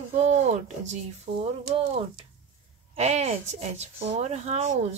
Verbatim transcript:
goat, G for goat. H, H for house,